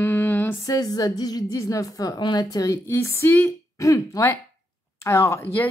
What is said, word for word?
seize, dix-huit, dix-neuf, on atterrit ici. Ouais. Alors, il y a